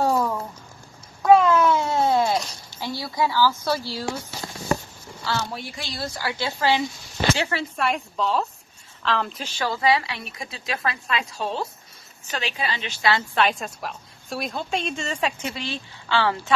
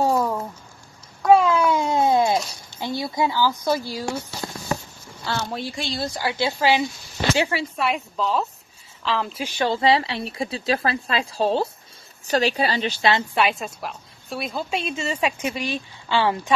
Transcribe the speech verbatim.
Oh, red. And you can also use, um, what you can use are different, different size balls um, to show them, and you could do different size holes so they could understand size as well. So we hope that you do this activity. Um,